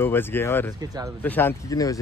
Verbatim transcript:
दो बज गए और तो शांत की कितने बजे